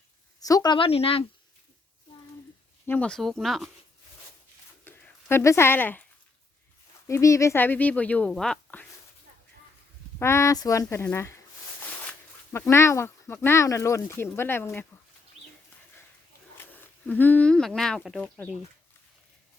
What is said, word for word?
สุกแล้วบ่นี่นางยังบ่สุกเนาะเพิ่นไปใส่อะไรบีบีไปใส่บีบีบ่อยู่วะว่าสวนเพิ่นนะมักนาวมักมักนาวน่ะหล่นถิ่มเบิ่อะไรบางเนี่ยอือหือมักนาวกระดกกระดี